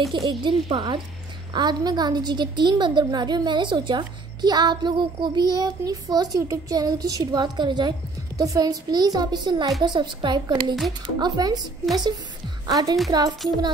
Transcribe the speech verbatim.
देखिए एक दिन बाद आज मैं गांधी जी के तीन बंदर बना रही हूँ। मैंने सोचा कि आप लोगों को भी ये अपनी फर्स्ट यूट्यूब चैनल की शुरुआत कर जाए, तो फ्रेंड्स प्लीज़ आप इसे लाइक और सब्सक्राइब कर लीजिए। और फ्रेंड्स मैं सिर्फ आर्ट एंड क्राफ्ट नहीं बना